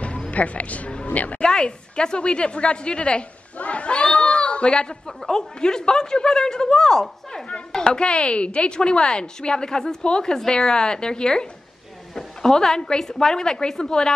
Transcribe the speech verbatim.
Perfect. Nailed it. Guys, guess what we did forgot to do today? Oh! We got to, oh, you just bonked your brother into the wall. Sorry. Okay, day twenty-one. Should we have the cousins pull because yes. they're uh, they're here? Hold on, Grace. Why don't we let Grayson pull it out?